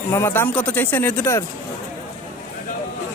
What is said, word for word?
মামা দাম কত চাইছেন এই দুটার?